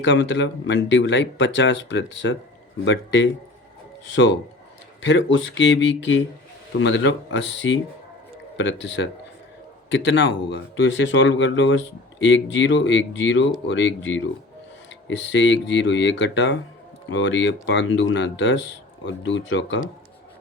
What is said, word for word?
का मतलब मल्टीप्लाई पचास प्रतिशत बट्टे सौ, फिर उसके भी के तो मतलब अस्सी प्रतिशत कितना होगा। तो इसे सॉल्व कर लो बस, एक जीरो एक जीरो और एक जीरो, इससे एक जीरो ये कटा और ये पाँच दूना दस और दो चौका